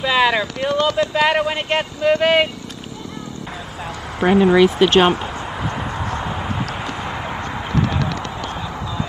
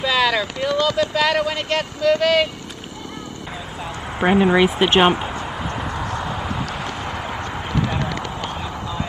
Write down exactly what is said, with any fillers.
better. Feel a little bit better when it gets moving. Brandon raced the jump.